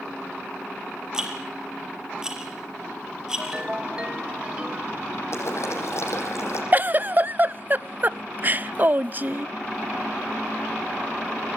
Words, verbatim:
Oh, gee.